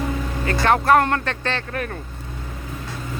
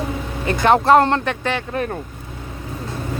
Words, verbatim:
ไอ้เก่าๆมันแตกๆเลยหนู